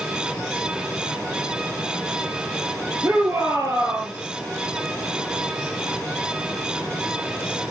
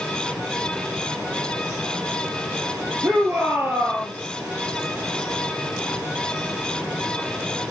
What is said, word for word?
Two, um...